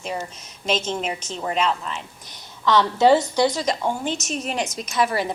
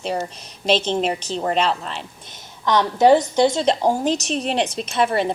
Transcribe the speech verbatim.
they're making their keyword outline. Um, those those are the only two units we cover in the